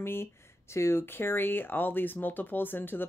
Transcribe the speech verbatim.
me to carry all these multiples into the